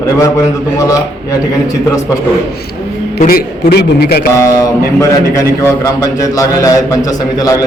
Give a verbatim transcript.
रविवारपर्यंत तुम्हाला या ठिकाणी चित्र स्पष्ट होईल. पुढील पुढील भूमिका मेंबर या ठिकाणी किंवा ग्रामपंचायत लागलेल्या आहेत, पंचायत समिती लागल्या